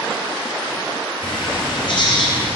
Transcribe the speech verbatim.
(no speech)